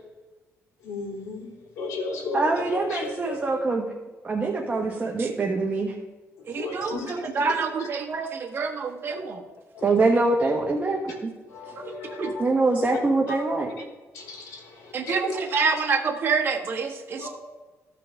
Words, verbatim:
Mm-hmm. I mean, that makes sense though, because a nigga probably suck dick better than me. He do, because the guy know what they want and the girl know what they want. So they know what they want, exactly. They know exactly what they want. And people get mad when I compare that, but it's it's